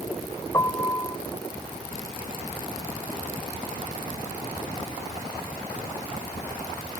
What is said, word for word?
(no speech)